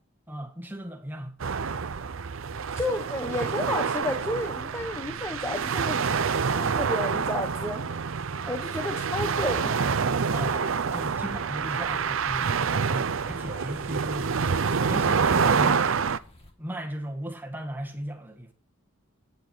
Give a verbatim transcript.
啊，你吃的怎么样？就是也挺好吃的，就是但是一份饺子特别饺子，我就觉得超贵。卖这种五彩斑斓水饺的地方。